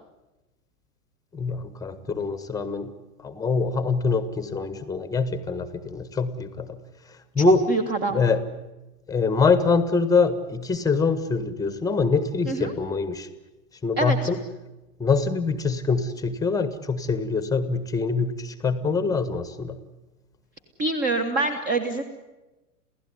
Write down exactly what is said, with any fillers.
Yani karakter olmasına rağmen ama o Anthony Hopkins'in oyunculuğuna gerçekten laf edilmez. Çok büyük adam. Çok Bu, büyük adam. E, e, Mindhunter'da iki sezon sürdü diyorsun ama Netflix Hı-hı. yapımıymış. Şimdi evet. baktım nasıl bir bütçe sıkıntısı çekiyorlar ki, çok seviliyorsa bütçe yeni bir bütçe çıkartmaları lazım aslında. Bilmiyorum, ben e, dizi